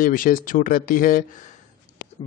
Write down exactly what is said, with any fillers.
ये विशेष छूट रहती है।